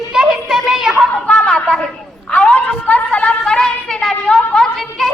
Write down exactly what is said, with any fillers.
हिस्से में यह मुकाम आता है। आओ झुककर सलाम करें इन सेनानियों को जिनके